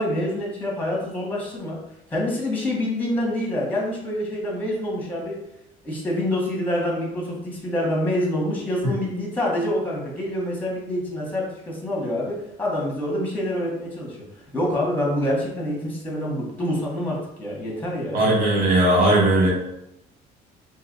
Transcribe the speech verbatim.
Mezun et ya, hayatı zorlaştırma. Kendisini bir şey bildiğinden değil ha. Gelmiş böyle şeyden mezun olmuş abi. İşte Windows yedilerden, Microsoft X P'lerden mezun olmuş. Yazılım bildiği sadece o kanka. Geliyor mesela bildiği içinden sertifikasını alıyor abi. Adam bize orada bir şeyler öğretmeye çalışıyor. Yok abi, ben bu gerçekten eğitim sisteminden bıktım, usandım artık ya. Yeter ya. Harbi öyle ya, harbi öyle.